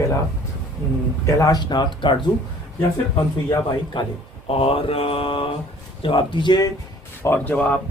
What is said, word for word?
कैलाश नाथ काटजू या फिर अनुसुईया बाई काले। और जवाब दीजिए और जवाब